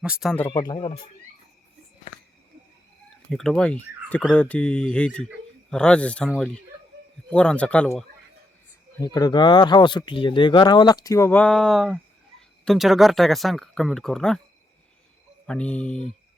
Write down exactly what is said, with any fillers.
मस्त अंधार पडला आहे का ना. इकडं बाई तिकडं ती हे ती राजस्थानवाली पोरांचा कालवा. इकडं गार हवा सुटली आहे. लय गार हवा लागती बाबा. तुमच्याकडे गारठा आहे का सांग कमेंट करू ना. आणि